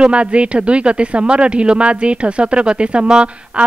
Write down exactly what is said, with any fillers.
ढिलोमा जेठ दुई गतेसम्म र ढिलोमा जेठ सत्र गतेसम्म